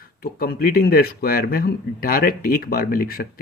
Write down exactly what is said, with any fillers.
तो completing the square में हम डायरेक्ट एक बार में लिख सकते हैं